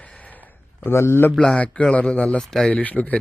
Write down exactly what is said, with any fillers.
നല്ല black colour, നല്ല stylish look.